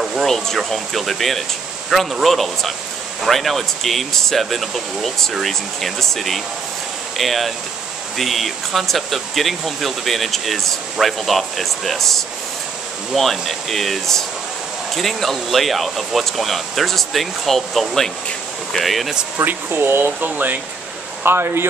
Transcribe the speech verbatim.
world's your home field advantage. You're on the road all the time. And right now it's Game seven of the World Series in Kansas City, and the concept of getting home field advantage is rifled off as this. One is getting a layout of what's going on. There's this thing called the Link, okay, and it's pretty cool, the Link. Hi, are you